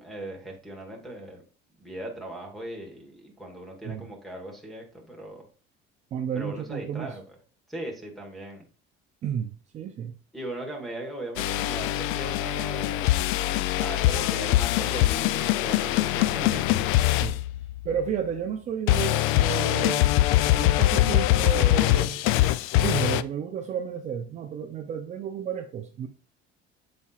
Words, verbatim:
eh, gestionar entre vida de trabajo y, y cuando uno tiene Sí. como que algo así extra, pero, Cuando hay pero uno mucho se distrae, compromiso. pues. Sí, sí, también. Sí, sí. Y uno que a medida que obviamente como va creciendo, va como que más compromisos y cosas. Pero fíjate, yo no soy de, de ese tipo de fijo, lo que me gusta solamente hacer. No, pero me entretengo con varias cosas.